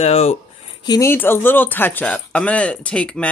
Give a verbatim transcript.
So he needs a little touch up. I'm going to take